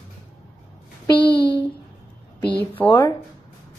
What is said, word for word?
P. P for